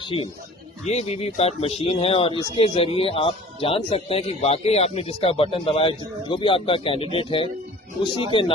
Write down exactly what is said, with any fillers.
machine, ये VVPAT machine है और इसके जरिए आप जान सकते हैं कि वाकई आपने जिसका बटन दबाया, जो भी आपका कैंडिडेट है उसी के